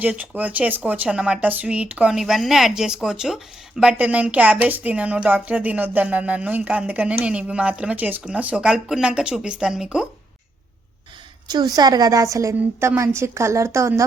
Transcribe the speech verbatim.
చేసుకోవచ్చు అన్నమాట. Sweet corn ఇవన్నీ యాడ్ చేసుకోవచ్చు. బట్ నేను క్యాబేజ్ తినను, డాక్టర్ తినొద్దన్నారు నన్ను, ఇంకా అందుకనే నేను ఇవి మాత్రమే చేసుకున్నా. సో కలుపుకున్నాక చూపిస్తాను మీకు. చూసారు కదా అసలు ఎంత మంచి కలర్తో ఉందో.